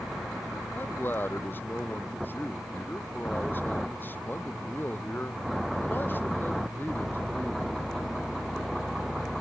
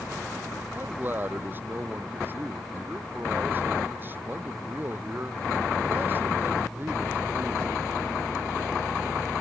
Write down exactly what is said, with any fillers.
I'm glad it is no one's view, Peter, for I have a splendid meal here.